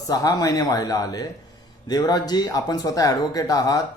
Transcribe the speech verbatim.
सहा महिने व्हायला आले. देवराजजी, आपण स्वतः ॲडव्होकेट आहात,